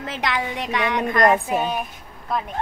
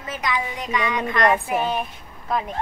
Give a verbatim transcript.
में डालने का घास है। कौन है?